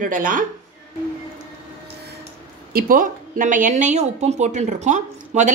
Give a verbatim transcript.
விடலாம். இப்போ நம்ம எண்ணெயும் உப்பும் போட்டுருக்கோம். முதல்ல